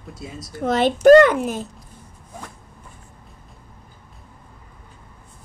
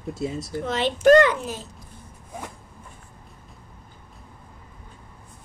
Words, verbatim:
Putihan siya. Why pa, ne?